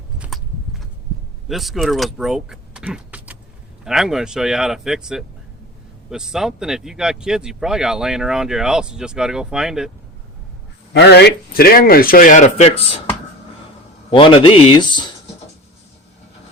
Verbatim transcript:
This scooter was broke, and I'm going to show you how to fix it with something. If you got kids, you probably got laying around your house. You just got to go find it. Alright, today I'm going to show you how to fix one of these